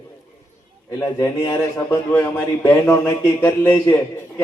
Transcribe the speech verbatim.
એટલે જેની હારે સંબંધ હોય અમારી બહેનો નક્કી કરી લે છે.